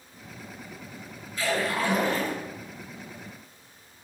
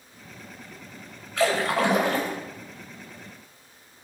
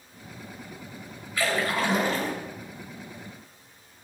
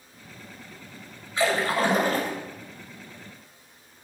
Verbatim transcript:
(no speech)